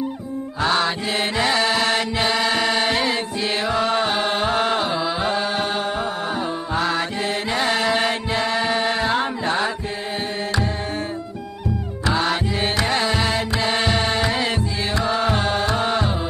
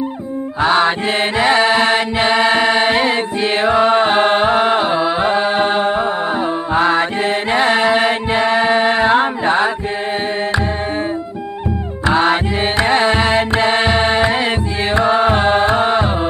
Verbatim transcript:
አድነነ እግዚኦ አድነነ አምላክነ አድነነ እግዚኦ